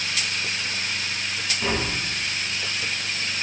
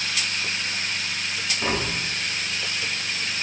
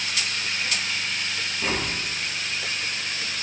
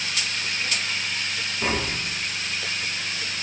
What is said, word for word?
(no speech)